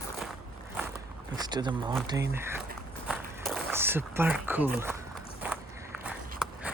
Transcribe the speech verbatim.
Next to the mountain. Super cool.